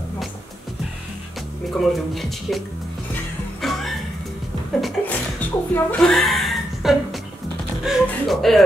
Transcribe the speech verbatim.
Non. Mais comment je vais vous critiquer? Je confirme. Non, euh,